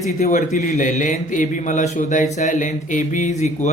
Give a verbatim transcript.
इथे वरती लिहिलंय लेंथ ए बी मला शोधायचा आहे. Length A B is equal